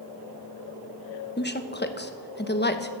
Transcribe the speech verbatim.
Lucia clicks, and the light